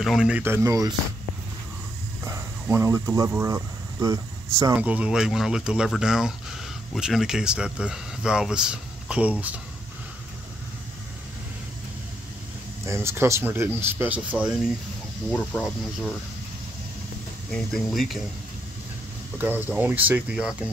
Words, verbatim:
It only made that noise when I lift the lever up. The sound goes away when I lift the lever down, which indicates that the valve is closed. And this customer didn't specify any water problems or anything leaking. But guys, the only safety I can